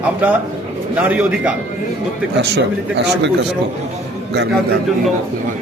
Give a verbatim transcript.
আমরা নারী অধিকার প্রত্যেকটা ফ্যামিলিতে কাজ করব, কাজের জন্য